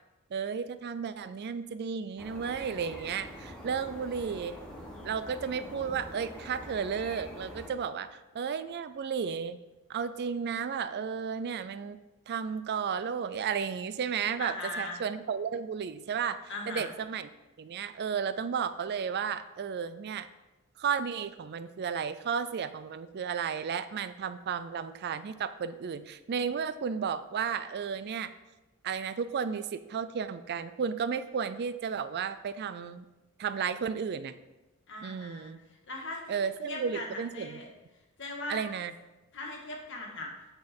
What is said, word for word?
เอ้ยถ้าทำแบบเนี้ยมันจะดีอย่างนี้นะเว้ยอะไรอย่างเงี้ยเลิกบุหรี่เราก็จะไม่พูดว่าเอ้ยถ้าเธอเลิกเราก็จะบอกว่าเอ้ยเนี่ยบุหรี่เอาจริงนะแบบเออเนี่ยมันทำก่อโรคอะไรอย่างงี้ใช่ไหมแบอ่าฮะบจะชักชวนให้เขาเลิกบุหรี่ใช่ป่ะแต่อ่าฮะเด็กสมัยอย่างเนี้ยเออเราต้องบอกเขาเลยว่าเออเนี่ยข้อดีของมันคืออะไรข้อเสียของมันคืออะไรและมันทำความรำคาญให้กับคนอื่นในเมื่อคุณบอกว่าเออเนี่ย อะไรนะทุกคนมีสิทธิ์เท่าเทียมกันคุณก็ไม่ควรที่จะแบบว่าไปทำทำร้ายคนอื่นน่ะอ่าอืมฮะแล้วถ้าเออซึ่งเทียบบุหรี่ก็กันอ่ะเจ๊เป็นส่วนหนึ่งเจ๊ว่าอะไรนะถ้าให้เทียบกันอ่ะ